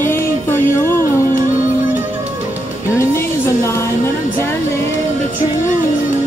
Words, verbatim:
waiting for you. Your name's a lie, but I'm telling the truth.